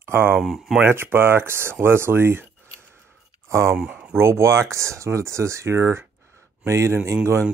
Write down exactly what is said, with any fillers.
um, Matchbox, Leslie, um, Roblox is what it says here, made in England.